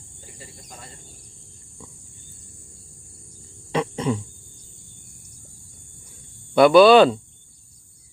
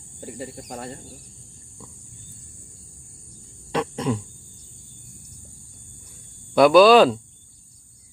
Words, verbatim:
Tarik dari kepalanya. Babon.